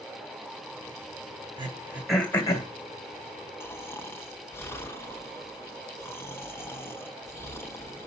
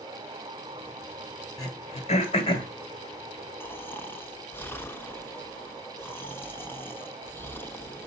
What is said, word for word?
(no speech)